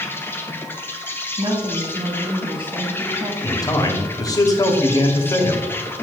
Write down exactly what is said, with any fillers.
Nothing is more dangerous than to be happy. In time, the Suez began to fail.